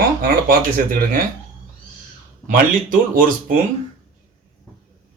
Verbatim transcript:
அதனால் பார்த்து சேர்த்துக்கிடுங்க. மல்லித்தூள் ஒரு ஸ்பூன்,